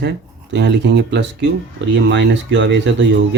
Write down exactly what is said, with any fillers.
है तो यहाँ लिखेंगे प्लस क्यू और ये माइनस क्यू आवेश है तो ये हो गया